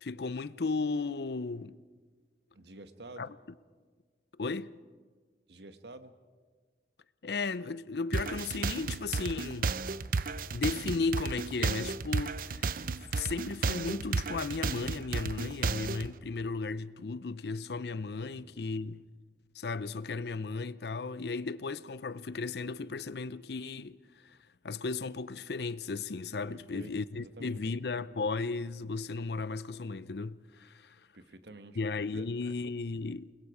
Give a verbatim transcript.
ficou muito. Desgastado? Oi? Desgastado? É, o pior é que eu não sei nem, tipo assim, definir como é que é, mas, tipo, sempre foi muito, tipo, a minha mãe, a minha mãe, a minha mãe em primeiro lugar de tudo, que é só minha mãe, que, sabe, eu só quero minha mãe e tal. E aí depois, conforme eu fui crescendo, eu fui percebendo que as coisas são um pouco diferentes, assim, sabe? Tipo, existe Perfeitamente. vida após você não morar mais com a sua mãe, entendeu? E Perfeitamente. aí.